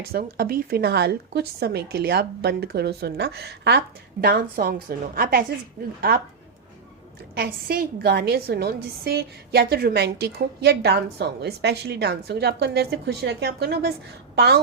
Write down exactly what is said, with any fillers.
song अभी फिलहाल कुछ समय के लिए आप बंद करो सुनना, आप डांस सॉन्ग सुनो, आप ऐसे आप ऐसे गाने सुनो जिससे या तो रोमांटिक हो या डांस सॉन्ग हो, स्पेशली डांस सॉन्ग जो आपको अंदर से खुश रखें, आपको ना बस पाँव